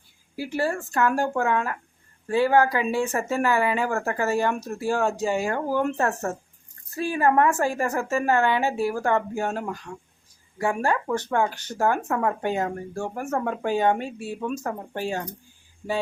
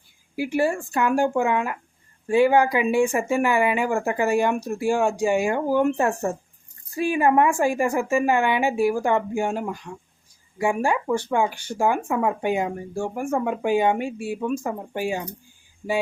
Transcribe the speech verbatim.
ఇట్లా స్కాంద పురాణ రేవాఖండే సత్యనారాయణ వ్రతకథయాం తృతీయ అధ్యాయ. ఓం తత్సత్. శ్రీ రమా సహిత సత్యనారాయణ దేవతాభ్యో నమః. గంధ పుష్పాక్షతాన్ సమర్పయామి, ధూపం సమర్పయామి, దీపం సమర్పయామి.